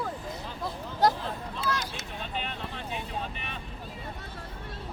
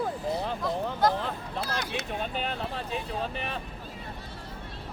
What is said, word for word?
冇啊冇啊冇啊！諗下自己做緊咩啊？諗下自己做緊咩啊？